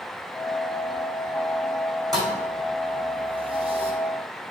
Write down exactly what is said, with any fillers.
(no speech)